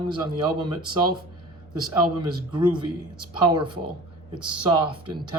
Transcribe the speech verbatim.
On the album itself, this album is groovy, it's powerful, it's soft and